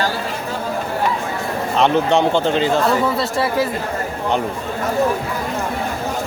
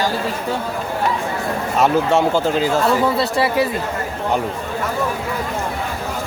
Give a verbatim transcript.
আলুর দাম কত করে যাচ্ছে? আলু পঞ্চাশ টাকা কেজি। আলু